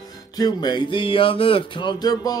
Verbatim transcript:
to make the other comfortable.